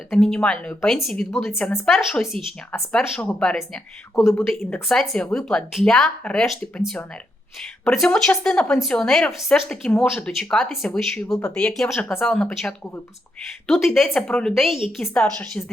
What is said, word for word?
та мінімальної пенсії відбудеться не з першого січня, а з першого березня, коли буде індексація виплат для решти пенсіонерів. При цьому частина пенсіонерів все ж таки може дочекатися вищої виплати, як я вже казала на початку випуску. Тут йдеться про людей, які старше шістдесят